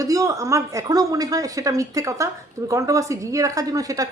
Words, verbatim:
যদিও আমার এখনও মনে হয় সেটা মিথ্যে কথা, তুমি কন্ট্রোভার্সি জিইয়ে রাখার জন্য সেটা